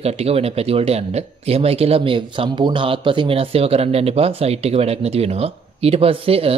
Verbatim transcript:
කට්ටික වෙන පැති වලට යන්න. එහෙමයි කියලා මේ සම්පූර්ණ හාත්පසින් වෙනස් ඒවා කරන්න යන්න එපා. සයිට් එක වැඩක් නැති වෙනවා. ඊට පස්සේ